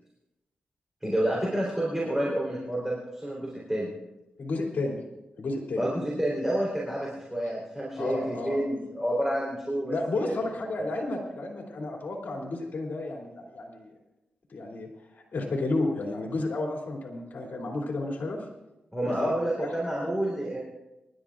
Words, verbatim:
الجودة على فكرة سكواد جيم قريب قوي من الحوار ده، خصوصا الجزء التاني. الجزء التاني الجزء التاني اه الجزء التاني الاول كان عبثي شويه، ما تفهمش ايه في فين، هو عباره عن شو. لا بص هقول لك حاجه، لعلمك لعلمك انا اتوقع ان الجزء التاني ده يعني يعني يعني ارتجلوه، يعني يعني الجزء الاول اصلا كان كان كان معمول كده ملوش هدف. هو اه بقول لك هو كان معمول